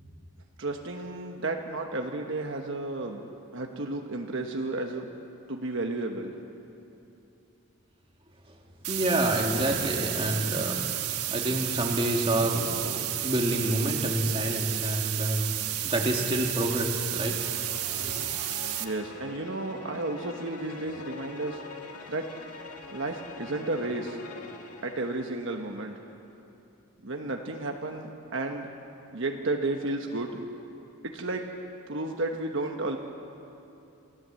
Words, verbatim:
Trusting that not every day has a has to look impressive as a, to be valuable. Yeah, exactly. And uh, I think some days are building momentum in silence, and uh, that is still progress, right? Yes, and you know, I also feel these days remind us that life isn't a race at every single moment. When nothing happens and yet the day feels good, it's like proof that we don't all